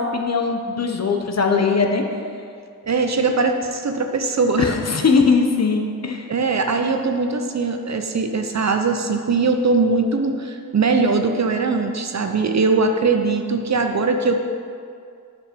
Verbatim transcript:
opinião dos outros alheia, né. É, chega parece outra pessoa. Sim, sim. É, aí eu tô muito assim, esse essa asa cinco e eu tô muito melhor do que eu era antes, sabe. Eu acredito que agora que eu